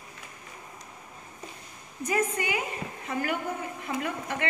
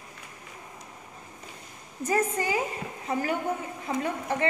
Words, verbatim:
जैसे हम लोग हम लोग अगर